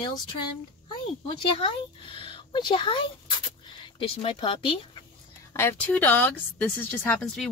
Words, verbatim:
Nails trimmed. Hi, won't you hi? Won't you hi? This is my puppy. I have two dogs. This is just happens to be